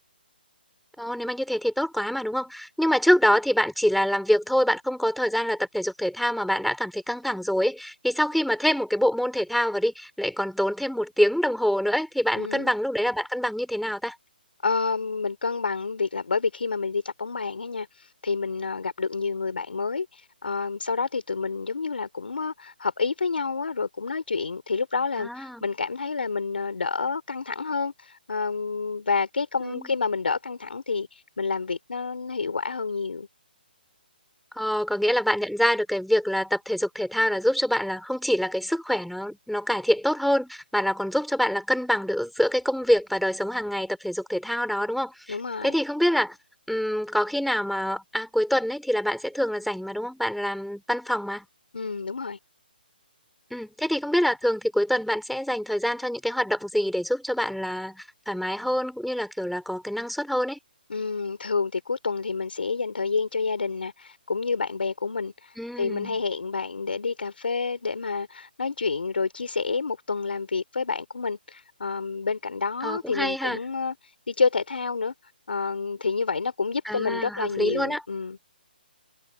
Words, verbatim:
Ồ, nếu mà như thế thì tốt quá mà, đúng không? Nhưng mà trước đó thì bạn chỉ là làm việc thôi, bạn không có thời gian là tập thể dục thể thao mà bạn đã cảm thấy căng thẳng rồi ấy. Thì sau khi mà thêm một cái bộ môn thể thao vào đi, lại còn tốn thêm một tiếng đồng hồ nữa ấy, thì bạn cân Ừm. bằng lúc đấy là bạn cân bằng như thế nào ta? Ờ, mình cân bằng việc là bởi vì khi mà mình đi tập bóng bàn á nha, thì mình, ờ, gặp được nhiều người bạn mới. Ờ, sau đó thì tụi mình, giống như là, cũng, ơ, hợp ý với nhau á, rồi cũng nói chuyện, thì lúc đó là À, mình cảm thấy là mình, ờ, đỡ căng thẳng hơn. Ờm, và cái công ừm. khi mà mình đỡ căng thẳng thì mình làm việc nó nó hiệu quả hơn nhiều. Ờ, có nghĩa là bạn nhận ra được cái việc là tập thể dục thể thao là giúp cho bạn là không chỉ là cái sức khỏe nó nó cải thiện tốt hơn, mà là còn giúp cho bạn là cân bằng được giữa cái công việc và đời sống hàng ngày tập thể dục thể thao đó, đúng không? Đúng rồi. Thế thì không biết là, ừm, có khi nào mà à, cuối tuần ấy thì là bạn sẽ thường là rảnh mà, đúng không? Bạn làm văn phòng mà. Ừm, đúng rồi. Ừm, thế thì không biết là thường thì cuối tuần bạn sẽ dành thời gian cho những cái hoạt động gì để giúp cho bạn là thoải mái hơn, cũng như là, kiểu là, có cái năng suất hơn ấy? Ừm, thường thì cuối tuần thì mình sẽ dành thời gian cho gia đình nè, cũng như bạn bè của mình. Thì mình hay Ừm. hẹn bạn để đi cà phê để mà nói chuyện rồi chia sẻ một tuần làm việc với bạn của mình. Ờm, bên cạnh Ờ, đó cũng thì mình hay ha. cũng, ơ, đi chơi thể thao nữa, ờ, thì như vậy nó cũng giúp cho mình À, rất là hợp lý luôn nhiều. á. Ừm.